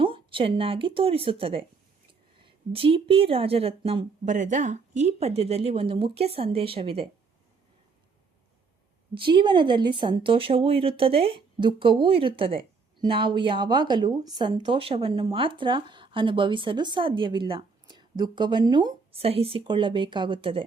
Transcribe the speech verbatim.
ಚೆನ್ನಾಗಿ ತೋರಿಸುತ್ತದೆ. G P Rajaratnam ಬರೆದ ಈ ಪದ್ಯದಲ್ಲಿ ಒಂದು ಮುಖ್ಯ ಸಂದೇಶವಿದೆ. ಜೀವನದಲ್ಲಿ ಸಂತೋಷವೂ ಇರುತ್ತದೆ, ದುಃಖವೂ ಇರುತ್ತದೆ. ನಾವು ಯಾವಾಗಲೂ ಸಂತೋಷವನ್ನು ಮಾತ್ರ ಅನುಭವಿಸಲು ಸಾಧ್ಯವಿಲ್ಲ, ದುಃಖವನ್ನೂ ಸಹಿಸಿಕೊಳ್ಳಬೇಕಾಗುತ್ತದೆ.